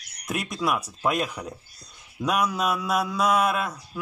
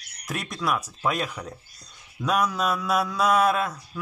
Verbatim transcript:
три пятнадцать. Поехали. На-на-на-нара.